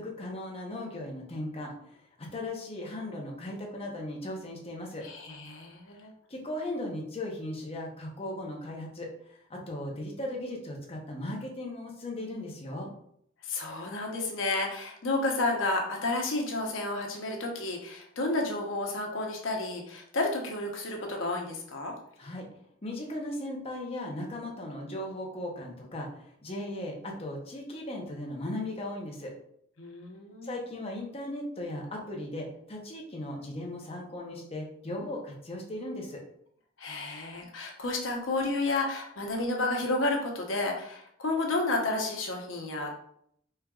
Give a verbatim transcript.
持続可能な農業への転換、新しい販路の開拓などに挑戦しています。気候変動に強い品種や加工後の開発、あとデジタル技術を使ったマーケティングも進んでいるんですよ。そうなんですね。農家さんが新しい挑戦を始めるとき、どんな情報を参考にしたり、誰と協力することが多いんですか？はい。身近な先輩や仲間との情報交換とか、ジェーエー、あと地域イベントでの学びが多いんです。うーん。最近はインターネットやアプリで他地域の事例も参考にして両方を活用しているんです。へえ、こうした交流や学びの場が広がることで、今後どんな新しい商品や